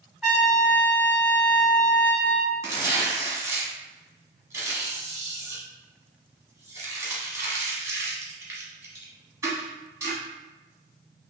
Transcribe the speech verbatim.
(no speech)